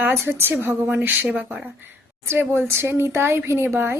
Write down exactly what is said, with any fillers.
কাজ হচ্ছে ভগবানের সেবা করা। শাস্ত্রে বলছে নিতাই ভিনে বাই